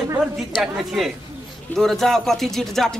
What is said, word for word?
जीत जाट में थिए दूर जाओ कथी जीत जाट